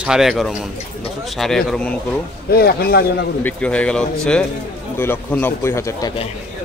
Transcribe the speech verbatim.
সাড়ে এগারো মন দর্শক, সাড়ে এগারো মন গরু বিক্রি হয়ে গেল হচ্ছে দুই লক্ষ নব্বই হাজার টাকায়।